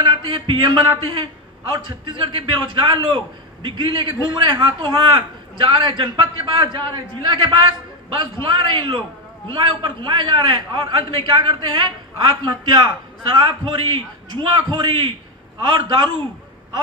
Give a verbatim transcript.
बनाते हैं, पीएम बनाते हैं, और छत्तीसगढ़ के बेरोजगार लोग डिग्री लेके घूम रहे हैं हाथों हाथ, जा रहे जनपद के पास, जा रहे जिला के पास, बस घुमा रहे हैं इन लोग, धुआं ऊपर धुआं जा रहे हैं, और अंत में क्या करते हैं? आत्महत्या, शराबखोरी, जुआखोरी और दारू